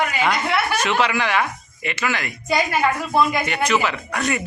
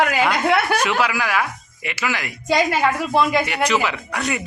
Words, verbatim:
Super ఉన్నదా? ఎట్లున్నది? Super.